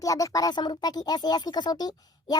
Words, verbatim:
क्या देख पा रहे हैं समरूपता की एस एस की कसौटी या